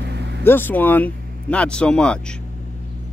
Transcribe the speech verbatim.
This one, not so much.